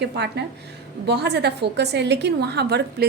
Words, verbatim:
के पार्टनर बहुत ज़्यादा फोकस है, लेकिन वहाँ वर्क प्लेस